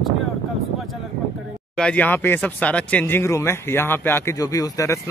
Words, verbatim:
और कल सुबह चल अर्पण करेंगे। गाइस यहाँ पे ये सब सारा चेंजिंग रूम है, यहाँ पे आके जो भी उस तरह